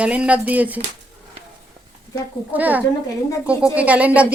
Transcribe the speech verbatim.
calendar দিয়েছে, কোকোকে calendar